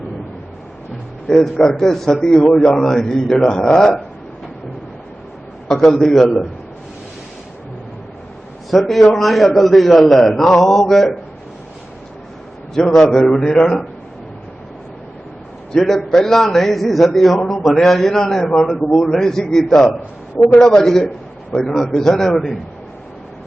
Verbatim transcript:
ਇਸ ਕਰਕੇ ਸਤੀ ਹੋ ਜਾਣਾ ਹੀ ਜਿਹੜਾ ਹੈ ਅਕਲ ਦੀ ਗੱਲ ਹੈ। ਸਤੀ ਹੋਣਾ ਹੀ ਅਕਲ ਦੀ ਗੱਲ ਹੈ। ਨਾ ਹੋਗੇ ਜਿਉਂਦਾ ਫਿਰ ਵੀ ਨਹੀਂ ਰਹਿਣਾ। ਜਿਹੜੇ ਪਹਿਲਾਂ ਨਹੀਂ ਸੀ ਸਤੀ ਹੋਣ ਨੂੰ ਮੰਨਿਆ, ਜਿਨ੍ਹਾਂ ਨੇ ਮਨ ਕਬੂਲ ਨਹੀਂ ਸੀ ਕੀਤਾ, ਉਹ ਕਿਹੜਾ ਬਚ ਗਏ? ਬਚਣਾ ਕਿਸੇ ਨੇ ਵੀ ਨਹੀਂ।